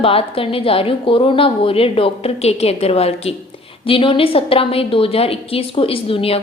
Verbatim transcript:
बात करने जा रही हूँ कोरोना वॉरियर डॉक्टर के के अग्रवाल की, जिन्होंने सत्रह मई दो हज़ार इक्कीस को इस दुनिया